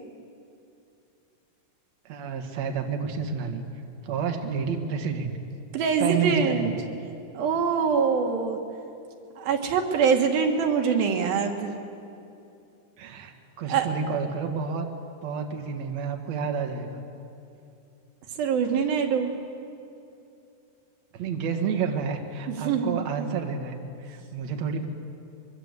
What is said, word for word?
अ, शायद आपने क्वेश्चन सुना नहीं। First lady president, prime minister. President. ओ, अच्छा प्रेसिडेंट तो मुझे नहीं याद। कुछ अ, तो रिकॉल करो, बहुत बहुत इजी नहीं, मैं आपको याद आ जाएगा। सरोजनी नायडू। नहीं, गेस नहीं करना है, आपको आंसर देना है। मुझे थोड़ी